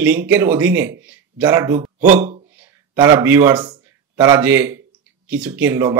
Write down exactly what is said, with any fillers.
লিংকের অধীনে যারা ঢুক হোক তারা ভিউয়ার্স তারা যে কিছু কিনলো বা